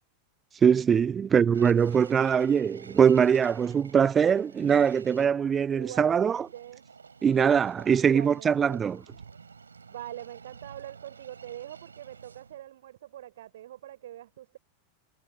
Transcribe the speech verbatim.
Sí, sí, pero bueno, pues nada, oye, pues María, pues un placer, y nada, que te vaya muy bien el sábado y nada, y seguimos charlando. Vale, me encanta hablar contigo. Te dejo porque me toca hacer almuerzo por acá. Te dejo para que veas tus